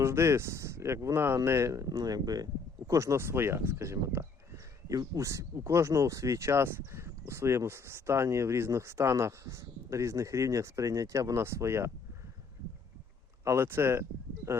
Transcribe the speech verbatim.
Завжди, як вона не, ну якби, у кожного своя, скажімо так. І у, у кожного в свій час, у своєму стані, в різних станах, на різних рівнях сприйняття вона своя. Але це